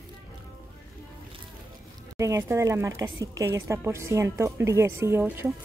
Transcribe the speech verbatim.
En esta de la marca C K está por ciento dieciocho.